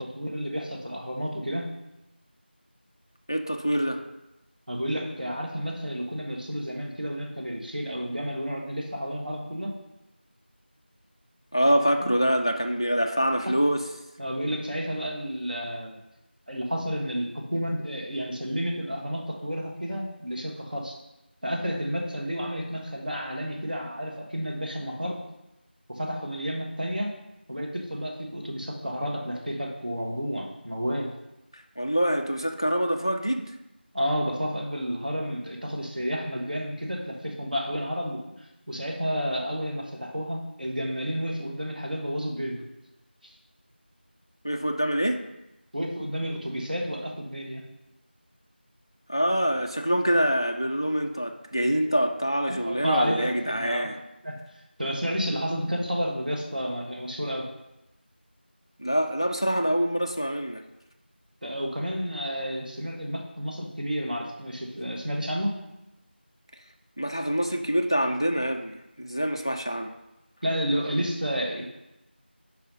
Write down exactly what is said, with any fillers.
التطوير اللي بيحصل في الاهرامات وكده. ايه التطوير ده؟ انا بقول لك عارف المدخل اللي كنا بنوصله زمان كده ونركب الخيل او الجمل ونقعد نلف حوالين الهرم كله؟ اه فاكره ده ده كان بيدفعنا فلوس. اه بيقول لك ساعتها بقى اللي حصل ان الحكومه يعني سلمت الاهرامات تطويرها كده لشركه خاصه، فقفلت المدخل دي وعملت مدخل بقى عالمي كده، عارف اكنك داخل مقر، وفتحوا من اليمه الثانيه وبقيت تدخل بقى في اتوبيسات كهرباء تلففك وموضوع موال. والله اتوبيسات كهرباء ضافوها جديد؟ اه ضافوها في قلب الهرم، تاخد السياح مجانا كده تلففهم بقى حوالين الهرم. وساعتها اول ما فتحوها الجمالين وقفوا قدام الحاجات بوظوا الفيديو. وقفوا قدام الايه؟ وقفوا قدام الاتوبيسات وقفوا الدنيا. اه شكلهم كده بيقولوا لهم انتوا جايين تقطعوا على شغلنا ولا ايه يا جدعان؟ انت ما سمعتش اللي حصل؟ كان خبر يا اسطى مشهور قوي. لا لا بصراحه انا اول مره اسمع منك. وكمان سمعت المتحف المصري الكبير، ما عرفت مش سمعتش عنه؟ المتحف المصري الكبير ده عندنا يا ابني، ازاي ما اسمعش عنه؟ لا لسه